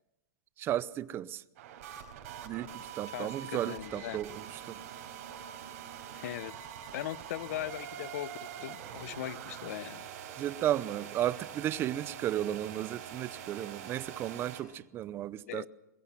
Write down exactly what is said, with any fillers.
Charles Dickens. Büyük bir kitaptı Charles ama güzel bir Dickens, kitapta evet. okumuştum. Evet. Ben o kitabı galiba iki defa okudum. Hoşuma gitmişti bayağı. Cidden mi? Artık bir de şeyini çıkarıyorlar, onun özetini de çıkarıyorlar. Neyse konudan çok çıkmayalım abi, istersen.